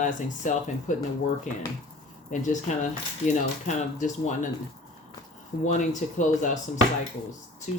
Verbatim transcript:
realizing self and putting the work in, and just kind of, you know, kind of just wanting, wanting to close out some cycles. Two